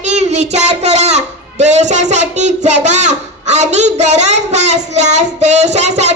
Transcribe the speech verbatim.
देशासाठी विचार करा, देशासाठी जगा आणि गरज भासल्यास देशासाठी